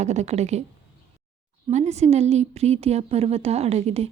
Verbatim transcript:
ಜಾಗದ ಕಡೆಗೆ. ಮನಸ್ಸಿನಲ್ಲಿ ಪ್ರೀತಿಯ ಪರ್ವತ ಅಡಗಿದೆ.